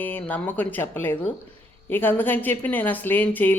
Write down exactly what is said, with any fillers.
నమ్మకం చెప్పలేదు. ఇక అందుకని చెప్పి నేను అసలు ఏం చేయలేదు.